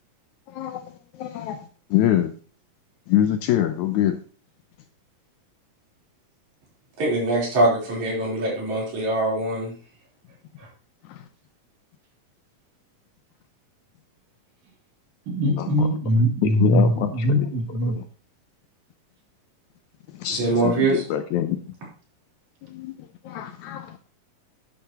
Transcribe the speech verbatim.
Yeah. Use a chair. Go get it. I think the next target from here is going to be like the monthly R one. Say more, Pierce?